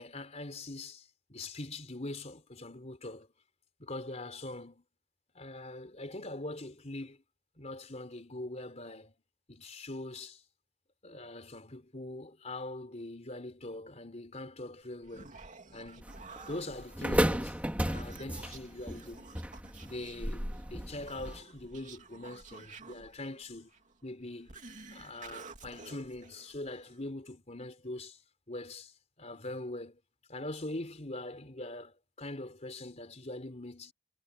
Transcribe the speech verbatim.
enhances the speech the way some some people talk, because there are some. Uh, I think I watched a clip not long ago whereby it shows uh, some people how they usually talk and they can't talk very well, and those are the things that uh, dentists usually do. They they check out the way you pronounce things. They are trying to maybe uh, fine tune it so that you'll be able to pronounce those words uh, very well. And also, if you are you are kind of person that usually meet